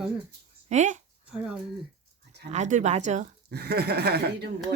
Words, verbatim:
예? 아들 맞아. 이름 뭐?